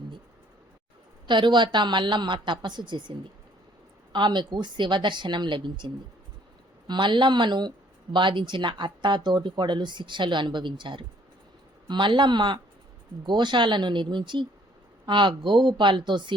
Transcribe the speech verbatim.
తరువాత మల్లమ్మ తపస్సు చేసింది. ఆమెకు శివదర్శనం లభించింది. మల్లమ్మను బాధించిన అత్త తోటికోడలు శిక్షలు అనుభవించారు. మల్లమ్మ గోశాలను నిర్మించి ఆ గోవు పాలతో